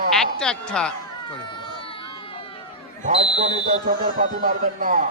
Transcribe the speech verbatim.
একটা একটা করে ভাগ্য নিতে চোখের পাতি মারবেন না।